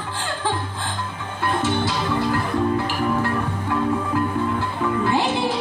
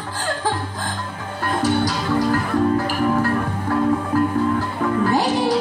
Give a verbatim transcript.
(no speech)